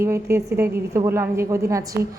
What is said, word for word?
এই বাড়িতে এসেছি তাই দিদিকে বললাম আমি যে কদিন আছি